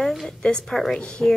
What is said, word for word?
This part right here